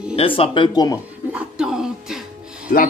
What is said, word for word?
Elle s'appelle comment? La tante. La